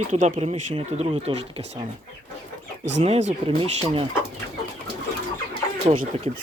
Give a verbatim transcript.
І туди приміщення, то друге теж таке саме. Знизу приміщення теж таке